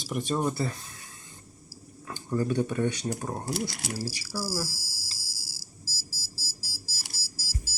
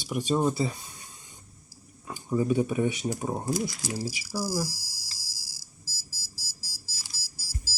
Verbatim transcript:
спрацьовувати, коли буде перевищення порогу. Ну, щоб ми не чекали.